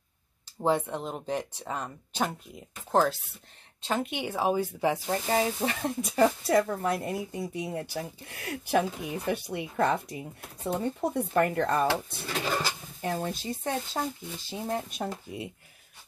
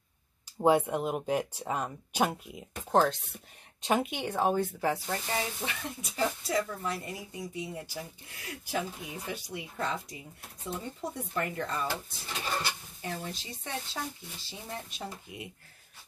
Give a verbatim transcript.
was a little bit um, chunky. Of course, chunky is always the best, right guys? I don't ever mind anything being a chunk, chunky, especially crafting. So let me pull this binder out. And when she said chunky, she meant chunky.